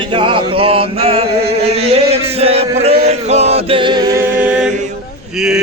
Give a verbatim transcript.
Я до неї ще приходив.